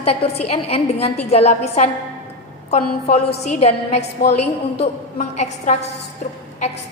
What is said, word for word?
arsitektur C N N dengan tiga lapisan konvolusi dan max pooling untuk mengekstrak struktur